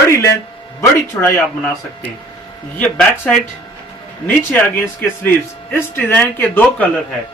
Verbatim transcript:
बड़ी लेंथ, बड़ी चौड़ाई आप बना सकते हैं। ये बैक साइड, नीचे आगे इसके स्लीव्स। इस डिजाइन के दो कलर है।